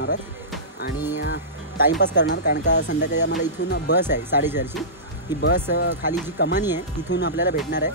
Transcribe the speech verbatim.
आणि टाईमपास करणार, कारण का संध्याकाळी आम्हाला इथून बस आहे साडेचारची, ती बस खाली जी कमानी आहे तिथून आपल्याला भेटणार आहे.